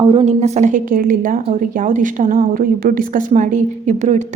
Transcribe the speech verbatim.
ಅವರು ನಿನ್ನ ಸಲಹೆ ಕೇಳಲಿಲ್ಲ. ಅವ್ರಿಗೆ ಯಾವ್ದು ಇಷ್ಟನೋ ಅವರು ಇಬ್ಬರು ಡಿಸ್ಕಸ್ ಮಾಡಿ ಇಬ್ಬರು ಇಡ್ತಾರೆ.